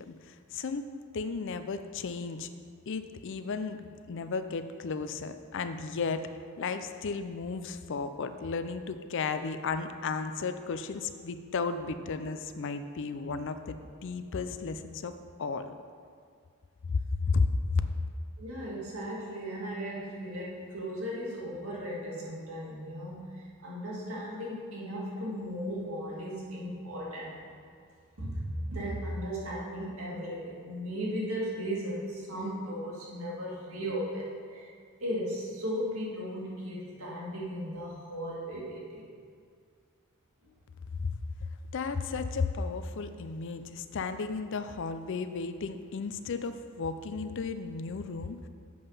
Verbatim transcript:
Something never change. It even never get closer. And yet life still moves forward. Learning to carry unanswered questions without bitterness might be one of the deepest lessons of all. Yeah, exactly. And I agree. Like, closer is overrated sometimes, you know. Understanding enough to move on is important than understanding everything. Maybe the reason some doors never reopen is so we don't keep standing in the hallway waiting. That's such a powerful image. Standing in the hallway waiting instead of walking into a new room.